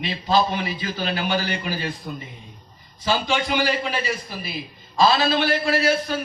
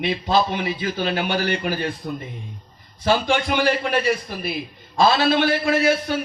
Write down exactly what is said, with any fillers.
నీ పాపము నీ జీవితంలో నెమ్మది లేకుండా చేస్తుంది, సంతోషము లేకుండా చేస్తుంది, ఆనందము లేకుండా చేస్తుంది.